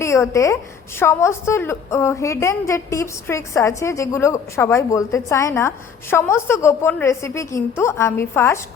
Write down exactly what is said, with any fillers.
ভিডিওতে সমস্ত হিডেন যে টিপস ট্রিক্স আছে যেগুলো সবাই বলতে চায় না, সমস্ত গোপন রেসিপি কিন্তু আমি ফার্স্ট